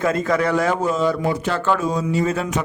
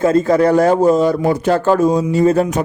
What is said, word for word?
जिल्हाधिकारी कार्यालयावर मोर्चा काढून निवेदन